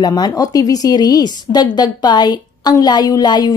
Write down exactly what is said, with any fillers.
laman o T V series. Dagdag pa ay ang layo-layo